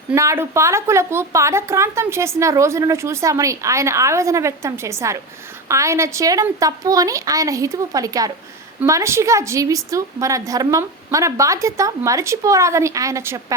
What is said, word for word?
నాడు పాలకులకు పాదక్రాంతం చేసిన రోజులను చూశామని ఆయన ఆవేదన వ్యక్తం చేశారు. ఆయన చేయడం తప్పు అని ఆయన హితవు పలికారు. మనిషిగా జీవిస్తూ మన ధర్మం, మన బాధ్యత మరచిపోరాదని ఆయన చెప్పారు.